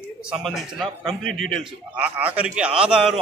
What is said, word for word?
సంబంధించిన complete details, ఆఖరికి ఆధార్